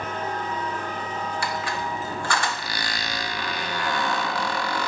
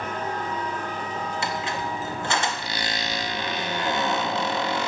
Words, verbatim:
(no speech)